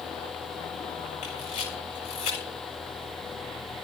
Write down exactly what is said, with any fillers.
(no speech)